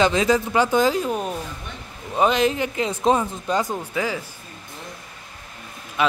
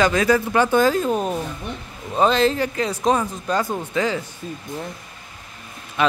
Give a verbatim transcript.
¿Ahorita es tu plato, Eddie? O... Oye, que escojan sus pedazos ustedes. Sí, pues.